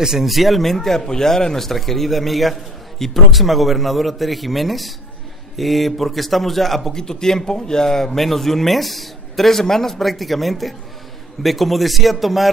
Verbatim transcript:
Esencialmente apoyar a nuestra querida amiga y próxima gobernadora Tere Jiménez, eh, porque estamos ya a poquito tiempo, ya menos de un mes, tres semanas prácticamente, de, como decía, tomar